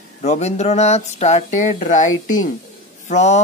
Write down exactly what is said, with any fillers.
Rabindranath started writing from